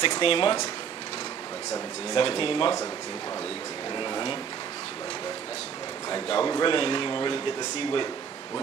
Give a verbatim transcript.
sixteen months? Like seventeen. seventeen months? seventeen, probably eighteen. Mm-hmm. Like that. Like, y'all, we really didn't even really get to see what